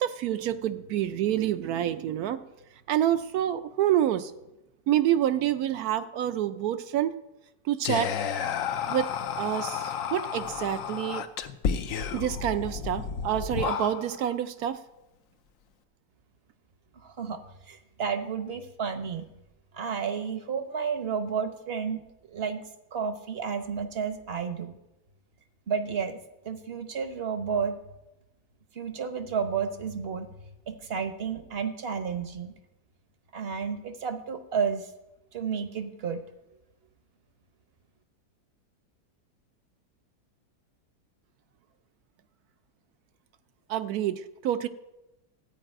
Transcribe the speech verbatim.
the future could be really bright, you know. And also, who knows? Maybe one day we'll have a robot friend to chat with us. What exactly That be this you. kind of stuff? Uh, sorry, about this kind of stuff. That would be funny. I hope my robot friend likes coffee as much as I do. But yes, the future robot future with robots is both exciting and challenging, and it's up to us to make it good. Agreed. Totally